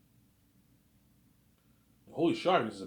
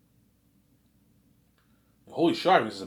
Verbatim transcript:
Holy shit, this is